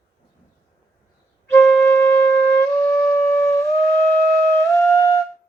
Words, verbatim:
(no speech)